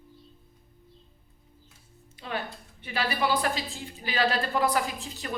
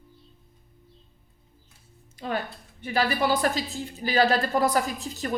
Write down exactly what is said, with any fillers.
Ouais. J'ai la dépendance affective, la dépendance affective qui